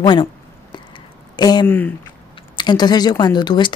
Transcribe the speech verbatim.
Bueno, eh, entonces yo cuando tuve esta